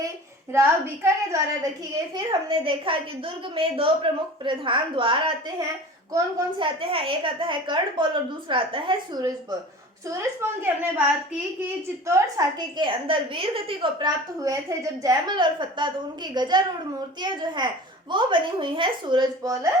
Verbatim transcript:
राव बीका के द्वारा रखी गई। फिर हमने देखा कि दुर्ग में दो प्रमुख प्रधान द्वार आते हैं। कौन कौन से आते हैं? एक आता है कर्णपोल और दूसरा आता है सूरजपोल। सूरजपोल की हमने बात की कि चित्तौड़ साके के अंदर वीरगति को प्राप्त हुए थे जब जयमल और फत्ता, तो उनकी गजारूढ़ मूर्तियां जो है वो बनी हुई है सूरजपोल